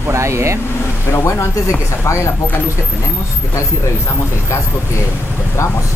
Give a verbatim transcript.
por ahí, ¿eh? Pero bueno, antes de que se apague la poca luz que tenemos, ¿qué tal si revisamos el casco que encontramos?